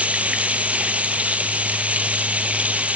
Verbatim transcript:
(no speech)